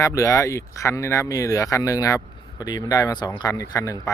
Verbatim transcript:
ครับเหลืออีกคันนี่นะมีเหลือคันนึงนะครับพอดีมันได้มาสองคันอีกคันหนึ่งไป